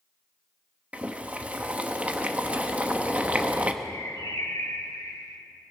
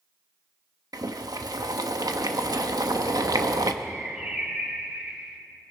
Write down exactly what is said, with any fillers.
(no speech)